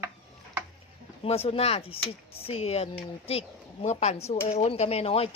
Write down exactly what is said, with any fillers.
เมื่อสุดหน้าที่เสียนจิกเมื่อปั่นสู่ไอโอนกับแม่น้อย